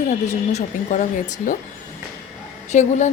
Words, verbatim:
তাদের জন্য শপিং করা হয়েছিল সেগুলো